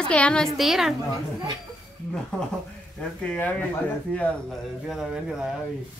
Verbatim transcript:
¿Es que ya no estira? No, no, es que Gaby le decía, le decía a la verga a Gaby.